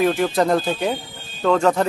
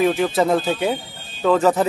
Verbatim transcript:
YouTube channel থেকে। তো যথারীতি